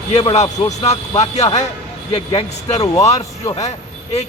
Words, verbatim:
ये बड़ा अफसोसनाक वाकया है। ये गैंगस्टर वार्स जो है एक